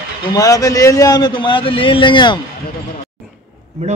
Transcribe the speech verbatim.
तुम्हारा तो ले लिया हमने, तुम्हारा तो ले लेंगे हम।